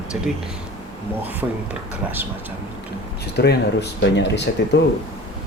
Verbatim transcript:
Jadi moving bergerak semacam itu. Justru yang harus banyak riset itu